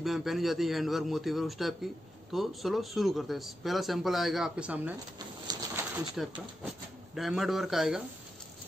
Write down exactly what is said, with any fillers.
में पहनी जाती है हैंडवर्क, मोती वर्क, उस टाइप की। तो चलो शुरू करते हैं। पहला सैंपल आएगा आपके सामने इस टाइप का, डायमंड वर्क आएगा,